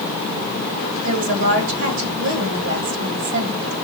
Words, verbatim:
There was a large patch of blue in the west when he ascended.